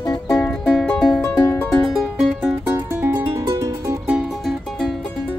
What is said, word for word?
(no speech)